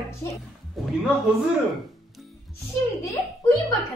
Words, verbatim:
Oyuna hazırım. Şimdi uyu bakalım.